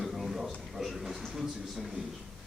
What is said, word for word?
законодавством, нашої Конституції і все інше.